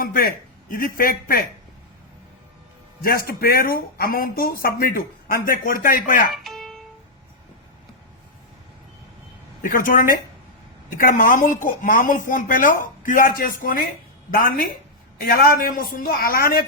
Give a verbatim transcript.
Pay, ఇది fake pay. Just పేరు, amount, submit అంతే, కొడితే అయిపోయా. ఇక్కడ చూడండి, ఇక్కడ మామూలు మామూలు ఫోన్ పేలో క్యూఆర్ చేసుకొని దాన్ని ఎలా నేమ్ వస్తుందో అలానే